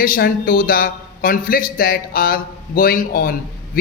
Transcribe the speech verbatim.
to the conflicts that are going on.